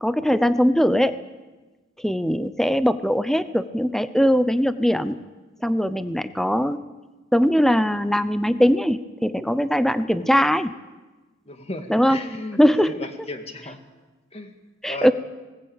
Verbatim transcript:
có cái thời gian sống thử ấy thì sẽ bộc lộ hết được những cái ưu, cái nhược điểm. Xong rồi mình lại có giống như là làm về máy tính ấy thì phải có cái giai đoạn kiểm tra ấy, đúng không? Kiểm tra. Ừ.